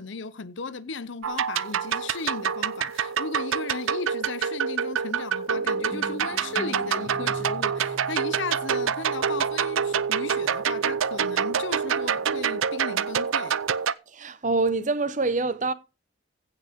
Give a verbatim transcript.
可能有很多的变通方法以及适应的方法。如果一个人一直在顺境中成长的话，感觉就是温室里的一棵植物，他一下子碰到暴风雨雪的话，他可能就是会会濒临崩溃。哦，你这么说也有道理。